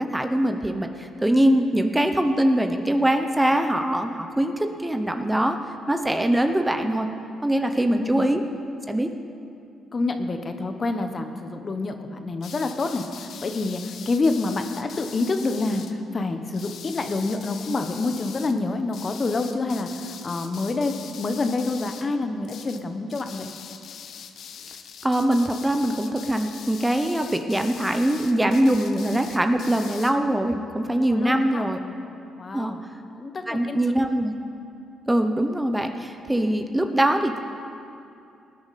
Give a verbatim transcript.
thải của mình thì mình tự nhiên những cái thông tin về những cái quán xá họ họ khuyến khích cái hành động đó nó sẽ đến với bạn thôi. Có nghĩa là khi mình chú ý sẽ biết. Công nhận về cái thói quen là giảm sử dụng đồ nhựa của bạn này nó rất là tốt này. Vậy thì cái việc mà bạn đã tự ý thức được là phải sử dụng ít lại đồ nhựa nó cũng bảo vệ môi trường rất là nhiều ấy, nó có từ lâu chưa hay là ờ, mới đây mới gần đây thôi, và ai là người đã truyền cảm hứng cho bạn vậy? Ờ, mình thật ra mình cũng thực hành cái việc giảm thải giảm dùng rác thải một lần này lâu rồi, cũng phải nhiều năm rồi. Ờ, Wow, cũng rất là kiên nhiều trì. năm rồi. Ừ, đúng rồi bạn. Thì lúc đó thì